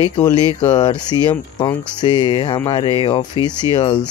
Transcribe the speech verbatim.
को लेकर सीएम पंख से हमारे ऑफिशियल्स